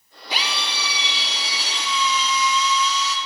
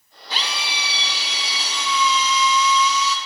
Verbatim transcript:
(no speech)